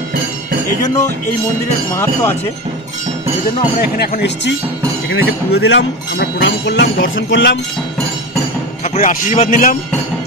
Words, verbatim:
এই জন্য এই মন্দিরের মাহাত্ম্য আছে, এই জন্য আমরা এখানে এখন এসেছি। এখানে এসে পুজো দিলাম, আমরা প্রণাম করলাম, দর্শন করলাম, ঠাকুরের আশীর্বাদ নিলাম।